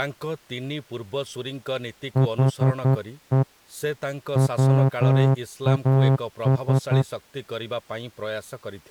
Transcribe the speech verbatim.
ତାଙ୍କ ତିନି ପୂର୍ବସୂରୀଙ୍କ ନୀତିକୁ ଅନୁସରଣ କରି ସେ ତାଙ୍କ ଶାସନ କାଳରେ ଇସଲାମକୁ ଏକ ପ୍ରଭାବଶାଳୀ ଶକ୍ତି କରିବା ପାଇଁ ପ୍ରୟାସ କରିଥିଲେ ।